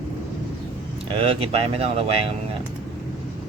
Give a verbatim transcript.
เออกินไปไม่ต้องระแวงมึงอะ